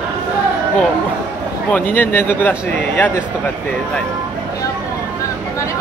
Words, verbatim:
もうもうにねん連続だし嫌ですとかってないの？